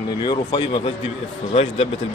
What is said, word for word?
اليورو خمسة ما فيهاش دي بي اف، ما فيهاش دبه